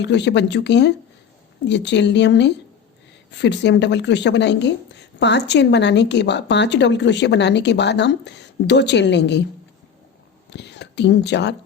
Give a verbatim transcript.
Crochet बन चुके हैं, ये चेन लिए हमने, फिर से हम डबल क्रोशिया बनाएंगे। पांच चेन बनाने के बाद, पांच डबल क्रोशिया बनाने के बाद हम दो चेन लेंगे, तीन चार